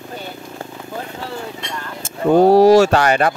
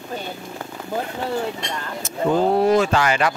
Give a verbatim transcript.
โอ้ตายรับ